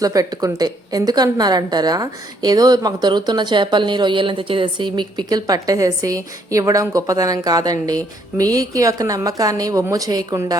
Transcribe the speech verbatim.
లో పెట్టుకుంటే. ఎందుకంటున్నారంటారా, ఏదో మాకు దొరుకుతున్న చేపల్ని రొయ్యలని తెచ్చేసేసి మీకు పికిల్ పట్టేసేసి ఇవ్వడం గొప్పతనం కాదండి. మీకు యొక్క నమ్మకాన్ని ఒమ్ము చేయకుండా